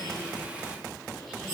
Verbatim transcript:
(no speech)